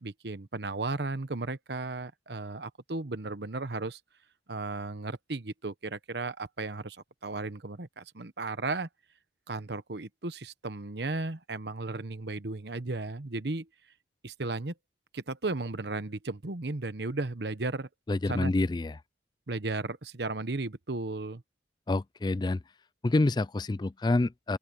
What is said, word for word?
bikin penawaran ke mereka, eee, aku tuh bener-bener harus, eee, ngerti gitu kira-kira apa yang harus aku tawarin ke mereka. Sementara kantorku itu sistemnya emang learning by doing aja. Jadi istilahnya kita tuh emang beneran dicemplungin dan ya udah belajar Belajar sana mandiri ya? belajar secara mandiri, betul. Oke, dan mungkin bisa aku simpulkan,